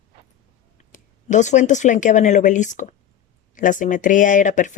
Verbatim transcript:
Dos fuentes flanqueaban el obelisco. La simetría era perfecta.